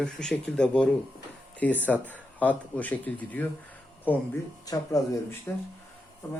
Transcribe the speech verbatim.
Şu şekilde boru tesisat hat o şekil gidiyor. Kombi çapraz vermişler.